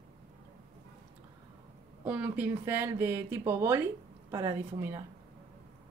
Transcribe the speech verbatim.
un pincel de tipo boli para difuminar.